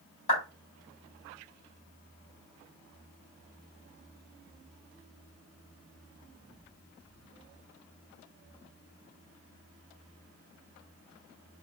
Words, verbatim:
(no speech)